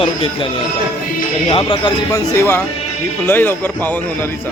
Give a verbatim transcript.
घेतल्याने आता तर ह्या प्रकारची पण सेवा ही लय लवकर पावन होणारीच.